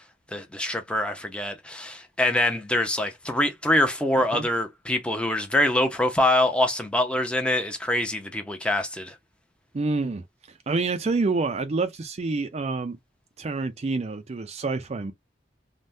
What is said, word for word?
the the stripper, I forget. And then there's like three three or four mm-hmm. other people who are just very low profile. Austin Butler's in it. It's crazy the people he casted. Mm. I mean, I tell you what, I'd love to see um, Tarantino do a sci-fi